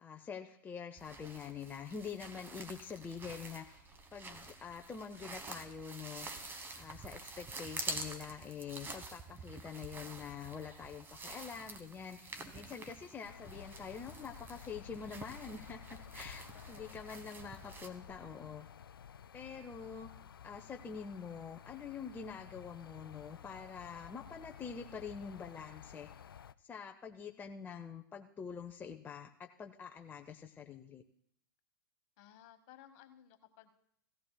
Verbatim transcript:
uh, self-care, sabi nga nila. Hindi naman ibig sabihin na pag uh, tumanggi na tayo, no, uh, sa expectation nila, eh, pagpapakita na yun na wala tayong pakialam, ganyan. Minsan kasi sinasabihan tayo, no, napaka-cagey mo naman. Hindi ka man lang makapunta, oo. Pero, uh, sa tingin mo, ano yung ginagawa mo, no, para mapanatili pa rin yung balanse sa pagitan ng pagtulong sa iba at pag-aalaga sa sarili? Ah, parang ano 'no, kapag